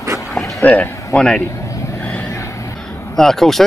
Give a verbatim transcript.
There, one eighty. Ah, cool. So